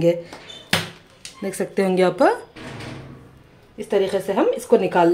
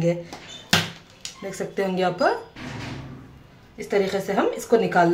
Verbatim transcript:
देख सकते होंगे आप। इस तरीके से हम इसको निकाल